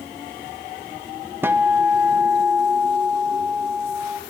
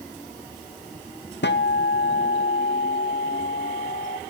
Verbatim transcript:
(no speech)